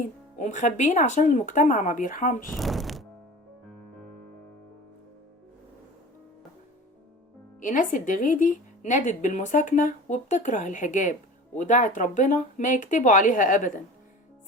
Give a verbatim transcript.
ومخبيين عشان المجتمع ما بيرحمش. إيناس الدغيدي نادت بالمساكنة وبتكره الحجاب ودعت ربنا ما يكتبوا عليها أبدا.